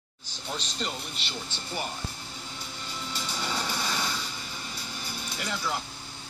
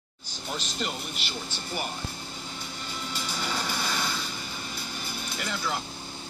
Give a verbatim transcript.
are still in short supply. And after a